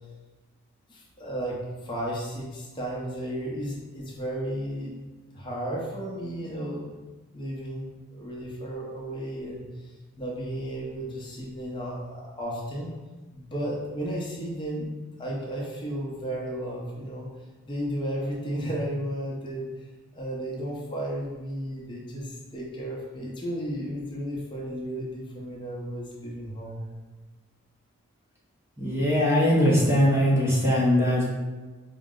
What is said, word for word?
uh, like five six times a year is it's very hard for me, you know, living really far away and not being able to see them o- often. But when I see them, I, I feel very loved, you know. They do everything that I wanted. Uh, they don't fight with me. They just take care of me. It's really it's really fun. It's really different when I was living home. Yeah, I understand. I understand that.